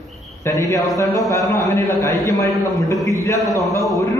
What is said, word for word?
ശരീരാവസ്ഥക്കോ കാരണം അങ്ങനെയുള്ള കായികമായിട്ടുള്ള മിടുക്കില്ലാത്തതുകൊണ്ടോ ഒരു